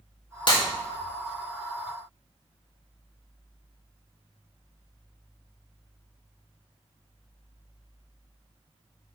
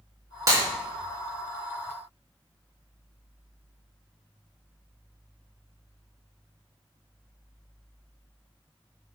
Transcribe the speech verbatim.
(no speech)